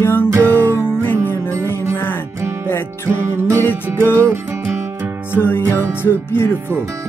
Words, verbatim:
Young girl ringing a landline, about twenty minutes ago. So young, so beautiful.